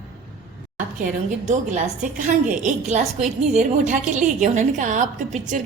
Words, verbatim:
आप कह रहे होंगे दो गिलास थे, कहाँ गए? एक गिलास को इतनी देर में उठा के ले गए, उन्होंने कहा आपके पिक्चर